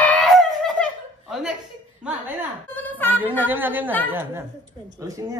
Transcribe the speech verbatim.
Oh, next. Ma, kayo na. Game na, game na, game na. Yan, yan. Ulisin niya.